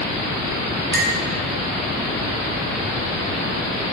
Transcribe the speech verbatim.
(no speech)